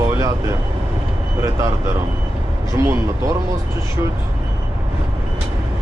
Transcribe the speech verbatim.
Управляти ретардером. Жму на тормоз чуть-чуть.